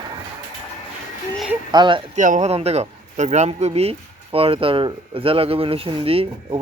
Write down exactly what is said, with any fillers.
আলা তুই আবহাওয়া তন্তে তোর গ্রাম কবি পরে তোর জেলা কবি নসুন্দি